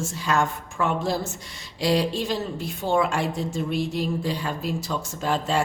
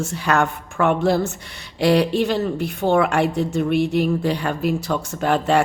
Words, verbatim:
have problems. Uh, even before I did the reading, there have been talks about that.